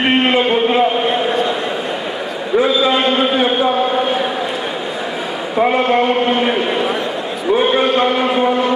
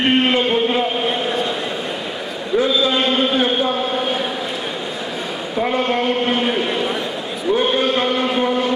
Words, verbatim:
పొద్దున వ్యవసాయం గురించి చెప్తాను, చాలా బాగుంటుంది. లోకల్ కాంగ్రెస్ వాళ్ళు